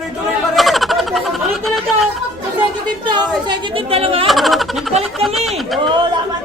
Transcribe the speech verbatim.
Tuloy pa rin. Balik na to. Consecutive to. Consecutive dalawa. Nagpalit kami. Oo, dapat.